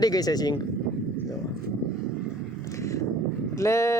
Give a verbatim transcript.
ગઈ છે સિંગ એટલે